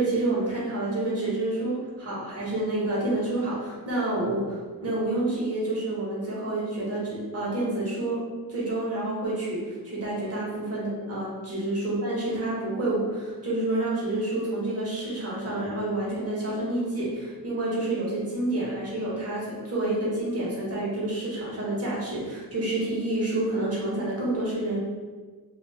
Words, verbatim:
其实我们探讨的这个纸质书好还是那个电子书好，那无那毋庸置疑的就是我们最后就觉得纸呃，电子书最终然后会取取代绝大部分的呃，纸质书，但是它不会就是说让纸质书从这个市场上然后完全地销声匿迹。因为就是有些经典还是有它存作为一个经典存在于这个市场上的价值，就实体艺术可能承载的更多是人